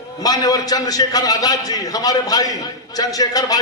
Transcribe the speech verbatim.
मान्यवर चंद्रशेखर आजाद जी, हमारे भाई चंद्रशेखर भाई